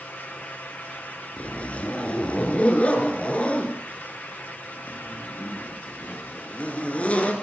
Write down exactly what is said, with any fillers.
(no speech)